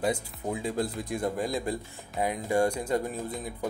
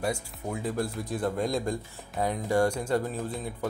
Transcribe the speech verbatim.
best foldables which is available, and uh, since I've been using it for